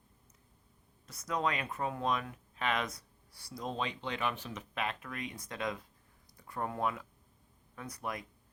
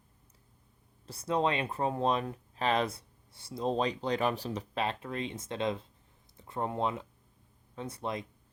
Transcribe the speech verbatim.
the Snow White and Chrome one has Snow White blade arms from the factory instead of the Chrome one. Like,